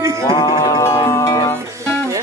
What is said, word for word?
와.